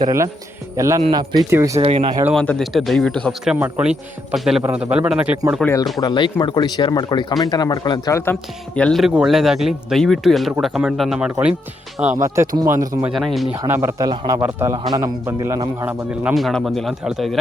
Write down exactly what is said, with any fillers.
ಎಲ್ಲ ಎಲ್ಲ ನನ್ನ ಪ್ರೀತಿ ವೀಕ್ಷಕರಿಗೆ ನಾನು ಹೇಳುವಂಥದ್ದು ಇಷ್ಟೇ. ದಯವಿಟ್ಟು ಸಬ್ಸ್ಕ್ರೈಬ್ ಮಾಡ್ಕೊಳ್ಳಿ, ಪಕ್ಕದಲ್ಲಿ ಬರುವಂಥ ಬೆಲ್ ಬಟನ್ನ ಕ್ಲಿಕ್ ಮಾಡ್ಕೊಳ್ಳಿ, ಎಲ್ಲರೂ ಕೂಡ ಲೈಕ್ ಮಾಡ್ಕೊಳ್ಳಿ, ಶೇರ್ ಮಾಡ್ಕೊಳ್ಳಿ, ಕಮೆಂಟನ್ನು ಮಾಡ್ಕೊಳ್ಳಿ ಅಂತ ಹೇಳ್ತಾ ಎಲ್ರಿಗೂ ಒಳ್ಳೆಯದಾಗಲಿ. ದಯವಿಟ್ಟು ಎಲ್ಲರೂ ಕೂಡ ಕಮೆಂಟನ್ನು ಮಾಡ್ಕೊಳ್ಳಿ. ಮತ್ತು ತುಂಬ ಅಂದರೆ ತುಂಬ ಜನ ಇಲ್ಲಿ ಹಣ ಬರ್ತಾಯಿಲ್ಲ ಹಣ ಬರ್ತಾಯಿಲ್ಲ ಹಣ ನಮ್ಗೆ ಬಂದಿಲ್ಲ ನಮ್ಗೆ ಹಣ ಬಂದಿಲ್ಲ ನಮ್ಗೆ ಹಣ ಬಂದಿಲ್ಲ ಅಂತ ಹೇಳ್ತಾ ಇದ್ದೀರಾ.